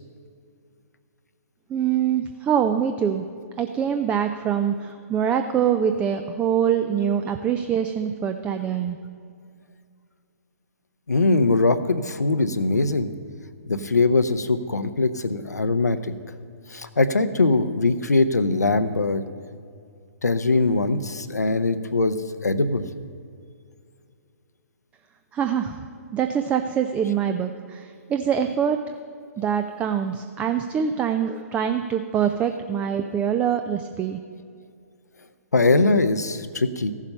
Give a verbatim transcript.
Hmm. Oh, me too. I came back from Morocco with a whole new appreciation for tagine. Mm, Moroccan food is amazing. The flavors are so complex and aromatic. I tried to recreate a lamb uh, tangerine once, and it was edible. Haha, that's a success in my book. It's the effort that counts. I'm still trying trying to perfect my paella recipe. Paella is tricky.